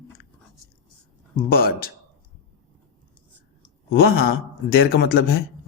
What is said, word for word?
bird, वहाँ देर का मतलब है